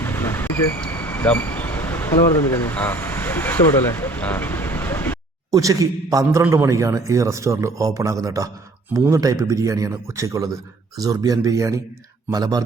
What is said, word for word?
ഇഷ്ടപ്പെട്ടു അല്ലേ? ഉച്ചയ്ക്ക് പന്ത്രണ്ട് മണിക്കാണ് ഈ റെസ്റ്റോറൻറ്റ് ഓപ്പൺ ആകുന്നത് കേട്ടോ. മൂന്ന് ടൈപ്പ് ബിരിയാണിയാണ് ഉച്ചയ്ക്കുള്ളത്. സുർബിയാൻ ബിരിയാണി, മലബാർ